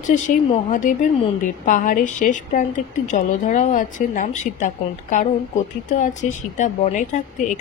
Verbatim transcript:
হচ্ছে সেই মহাদেবের মন্দির। পাহাড়ের শেষ প্রান্তে একটি জলধারাও আছে, নাম সীতাকুণ্ড, কারণ কথিত আছে সীতা বনে থাকতে